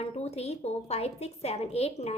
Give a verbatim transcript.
one two three four five six seven eight nine